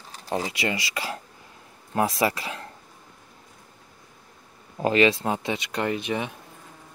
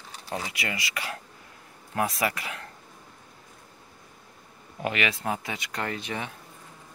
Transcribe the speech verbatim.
Ale ciężka. Masakra. O, jest mateczka, idzie.